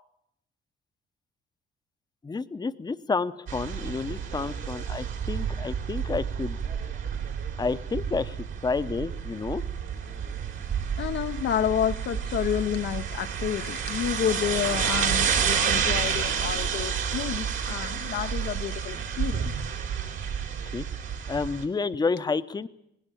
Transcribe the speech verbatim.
This this this sounds fun. You know, this sounds fun. I think I think I should I think I should try this. You know. I know that was such a really nice activity. You go there and you enjoy all those things, and that is a beautiful experience. Okay. Um, do you enjoy hiking?